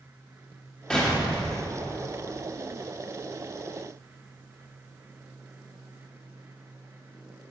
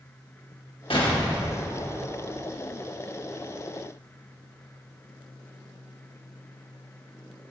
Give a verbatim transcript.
(no speech)